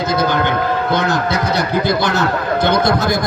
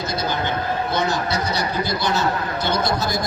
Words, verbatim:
যেতে পারবেন। কর্নার দেখা যাক, দ্বিতীয় কর্নার চমৎকারভাবে